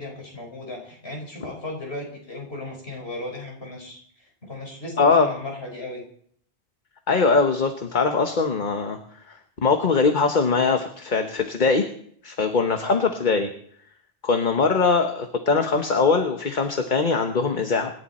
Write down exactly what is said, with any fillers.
ما كانتش موجودة، يعني أنت تشوف أطفال دلوقتي تلاقيهم كلّهم ماسكين موبايلات، إحنا ما كناش ما كناش لسه وصلنا آه. للمرحلة دي أوي. أيوه، أيوه بالضبط. أنت عارف أصلًا آه، موقف غريب حصل معايا في ابت في إعد في ابتدائي، فكنا في خمسة ابتدائي، كنا مرّة كنت أنا في خمسة أول وفي خمسة تاني عندهم إذاعة،